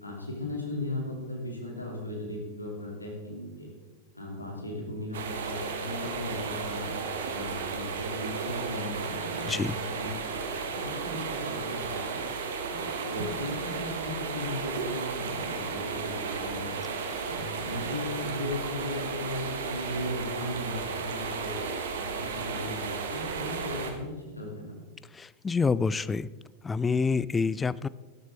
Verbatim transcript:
আ সেখানে আসলে নিরাপত্তার বিষয়টা আসলে যদি একটু আপনারা দেখেন যে আ বাজেট এবং নিরাপত্তা কোনভাবে আসলে আপনারা আ মানে এখানে করে নেন সেক্ষেত্রে জি, কিন্তু আসলে একটু সমস্যা হতে পারে আরকি। তো সেক্ষেত্রে আসলে আপনাকে কিভাবে এগোনো উচিত হবে বলে আপনার মনে হয়? আ এখন যে পরিকল্পনা অনুযায়ী না নেওয়া সেক্ষেত্রে আ মানে কি সমস্যা হতে পারে সেটা জানাবেন। জি অবশ্যই। আমি এই যে আপনার